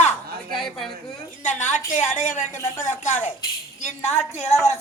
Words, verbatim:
இந்த நாட்டை அடைய வேண்டும் என்பதற்காக இந்நாட்டு இளவரசர்